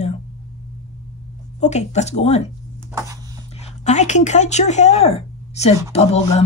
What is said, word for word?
No. Okay, let's go on. I can cut your hair, said Bubblegum.